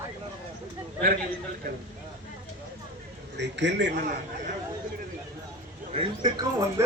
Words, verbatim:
கேள்வி என்னன்னா ரெண்டுக்கும் வந்து